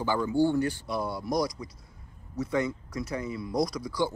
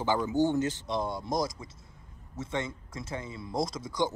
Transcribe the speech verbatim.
So by removing this uh, mulch, which we think contain most of the cut